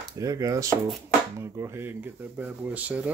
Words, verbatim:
yeah, guys, so I'm gonna go ahead and get that bad boy set up.